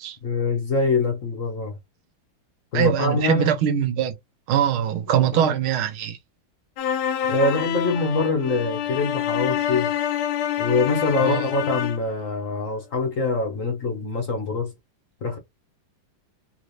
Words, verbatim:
آه، ازاي ناكل من بره؟ في ايوه يعني المطاعم بتحب يعني؟ تاكل إيه من بره؟ اه كمطاعم يعني. آه، بحب اجيب من بره الكريب حواوشي. ومثلا لو رحنا اه. مطعم آه، اصحابي كده بنطلب مثلا بروست فراخ